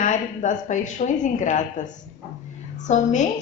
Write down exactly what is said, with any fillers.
das paixões ingratas. Somente